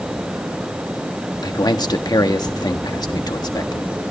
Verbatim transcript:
I glanced at Perry as the thing passed me to its fate.